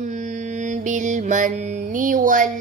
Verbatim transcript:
بالمن وال